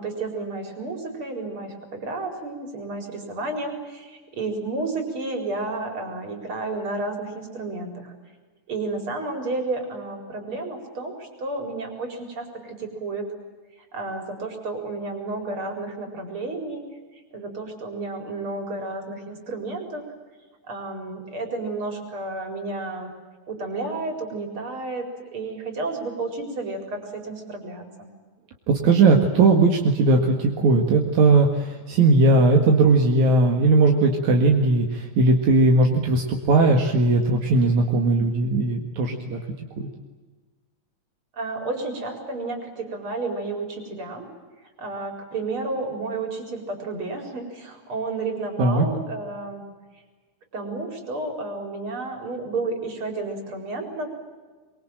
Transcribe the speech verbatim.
То есть я занимаюсь музыкой, занимаюсь фотографией, занимаюсь рисованием, и в музыке я, а, играю на разных инструментах. И на самом деле, а, проблема в том, что меня очень часто критикуют, а, за то, что у меня много разных направлений, за то, что у меня много разных инструментов. Ам, это немножко меня утомляет, угнетает, и хотелось бы получить совет, как с этим справляться. Подскажи, а кто обычно тебя критикует? Это семья, это друзья или, может быть, коллеги, или ты, может быть, выступаешь, и это вообще незнакомые люди и тоже тебя критикуют? А, очень часто меня критиковали мои учителя. А, к примеру, мой учитель по трубе, он Так, ревновал, э, к тому, что, а, у меня, ну, был еще один инструмент на